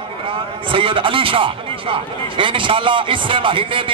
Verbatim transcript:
सैयद अली शाह इंशाअल्लाह इस महीने